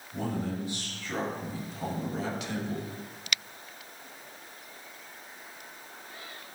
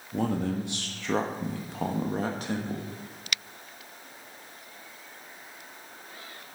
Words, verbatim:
One of them struck me upon the right temple.